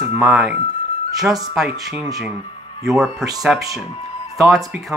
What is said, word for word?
of mind just by changing your perception. Thoughts become